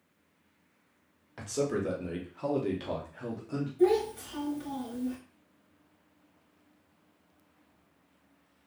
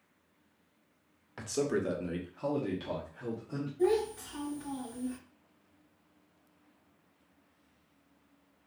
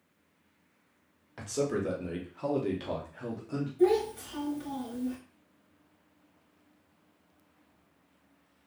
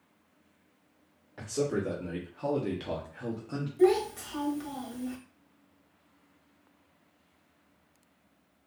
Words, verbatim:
At supper that night, Holiday Talk held un-